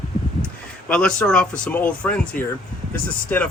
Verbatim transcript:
Well, let's start off with some old friends here. This is Steno